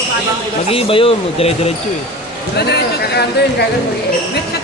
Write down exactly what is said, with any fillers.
Mag-iiba yun, dire-diretso eh. Dire-diretso, kakanto yun, gagawin mag-i-edit.